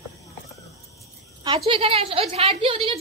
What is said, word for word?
আছো এখানে আসো, ওই ঝাড় দিয়ে ওদিকে